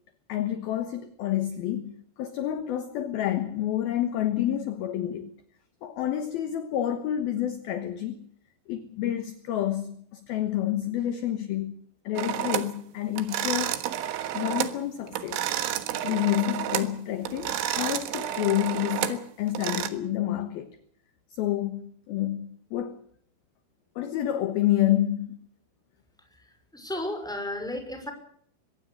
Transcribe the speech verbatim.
and recalls it honestly, customer trust the brand more and continue supporting it. So honesty is a powerful business strategy. It builds trust, strengthens relationship, reduces risk, and ensures long-term success. Businesses that practice honesty gain respect and sanity in the market. So, mm, what what is your opinion? So, uh, like if I